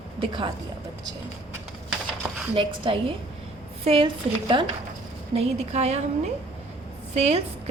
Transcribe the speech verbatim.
दिखा दिया बच्चे। नेक्स्ट आइए, सेल्स रिटर्न नहीं दिखाया हमने, सेल्स